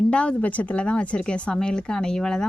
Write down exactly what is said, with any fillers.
ரெண்டாவது பட்சத்தில் தான் வச்சுருக்கேன் சமையலுக்கு. ஆனால் இவ்வளோ தான்